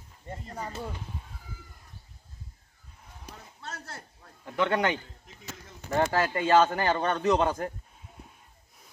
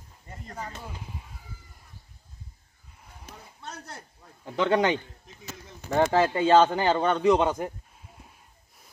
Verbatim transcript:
দরকার নাই দাদা, ইয়া আছে না আর ওর দুই ওভার আছে।